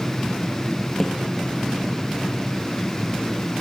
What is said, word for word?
(no speech)